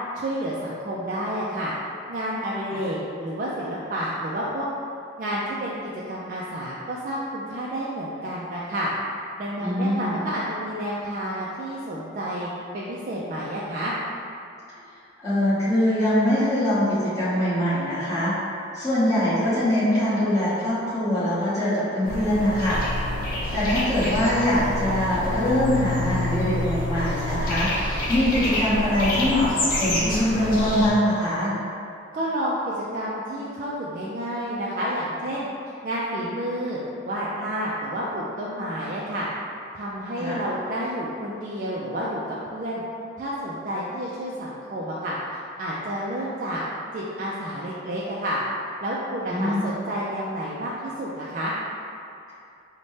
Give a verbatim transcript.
ช่วยเหลือสังคมได้อะค่ะงานอดิเรกหรือว่าศิลปะหรือว่าพวกงานที่เป็นกิจกรรมอาสาก็สร้างคุณค่าได้เหมือนกันน่ะค่ะดังอืนั้นเนี่ยค่ะมันก็ม อาจจะมีแนวทางที่สนใจเป็นพิเศษไหมอะคะ เอ่อคือยังไม่เคยลองกิจกรรมใหม่ๆนะคะส่วนใหญ่ก็จะเน้นการดูแลครอบครัวแล้วก็เจอกับเพื่อนๆนะคะแต่ถ้าเกิดว่าอยากจะเริ่มหางานอดิเรกใหม่ๆนะคะมีกิจกรรมอะไรที่เหมาะกับคนที่เพิ่งเริ่มต้นบ้างอะคะก็ลองกิจกรรมที่เข้าถึงง่ายๆนะคะอย่างเช่นงานฝีมือวาดภาพหรือว่าปลูกต้นไม้อะค่ะทำให้เราค่ะได้อยู่คนเดียวหรือว่าอยู่กับเพื่อนถ้าสนใจที่จะช่วยสังคมอะค่ะอาจจะเริ่มจากจิตอาสาเล็กๆอะค่ะแล้วคุณอืนะคะสนใจม แนวไหนมากที่สุดนะคะ